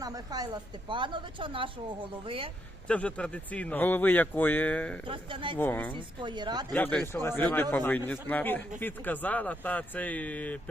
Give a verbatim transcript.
Михайла Степановича, нашого голови. Це вже традиційно. Голови якої? Тростянецької сільської ради. Люди, люди повинні знати. Підказала, та цей